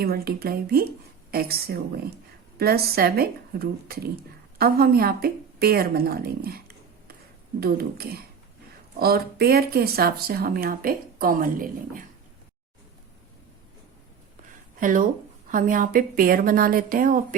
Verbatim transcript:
Multiply भी x से हो गई, प्लस सेवन रूट थ्री। अब हम यहाँ पे पेयर बना लेंगे दो दो के, और पेयर के हिसाब से हम यहाँ पे कॉमन ले लेंगे। हेलो, हम यहाँ पे पेयर बना लेते हैं और